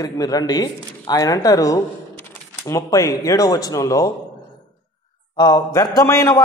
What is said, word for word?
మీరు రండి. ఆయన అంటారు ముప్పై ఏడో వచనంలో, వ్యర్థమైన